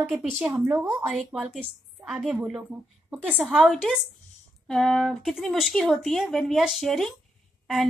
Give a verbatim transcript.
के पीछे हम लोग हों और एक वॉल के आगे वो लोग हों। Okay, so how it is, कितनी मुश्किल होती है when we are sharing and